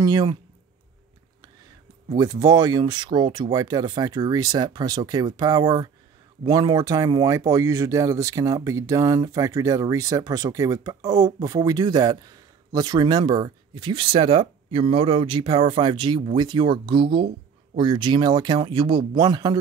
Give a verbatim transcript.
menu. With volume, scroll to wipe data factory reset. Press OK with power. One more time, wipe all user data. This cannot be done. Factory data reset. Press OK with... Oh, before we do that, let's remember, if you've set up your Moto G Power five G with your Google or your Gmail account, you will one hundred